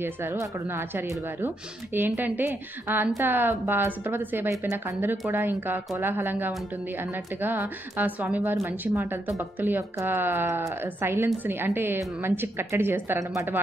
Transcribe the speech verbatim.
చేశారు అక్కడ ఉన్న ఆచార్యులు వారు. ఏంటంటే అంతా బా సుప్రభాత సేవ అయిపోయినాక అందరూ కూడా ఇంకా కోలాహలంగా ఉంటుంది అన్నట్టుగా స్వామివారు మంచి మాటలతో భక్తుల యొక్క సైలెన్స్ని అంటే మంచి కట్టడి చేస్తారన్నమాట.